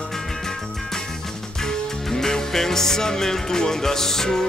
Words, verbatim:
Meu pensamento anda solto